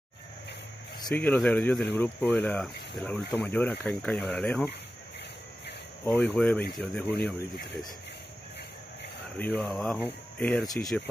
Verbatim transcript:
Sí, quiero ser yo del grupo de la, del adulto mayor acá en Cañaveralejo. Hoy jueves veintidós de junio de dos mil veintitrés. Arriba, abajo, ejercicio.